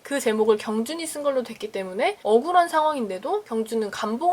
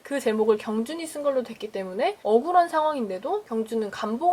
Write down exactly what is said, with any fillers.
그 제목을 경준이 쓴 걸로 됐기 때문에 억울한 상황인데도 경준은 감봉